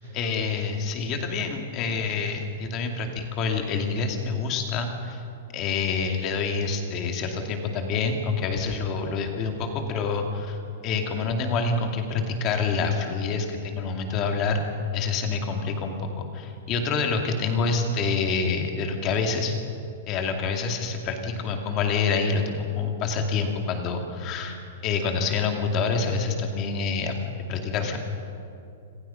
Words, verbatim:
Eh, sí, yo también, eh, yo también practico el, el inglés, me gusta, eh, le doy este cierto tiempo también, aunque a veces lo, lo descuido un poco, pero eh, como no tengo alguien con quien practicar la fluidez que tengo al momento de hablar, ese se me complica un poco. Y otro de lo que tengo, este, de lo que a veces, eh, a lo que a veces este, practico, me pongo a leer ahí, lo tomo como pasatiempo cuando, eh, cuando estoy en la computadora, es a veces también eh, a- practicar francés.